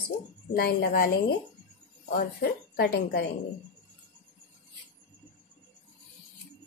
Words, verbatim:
से लाइन लगा लेंगे और फिर कटिंग करेंगे।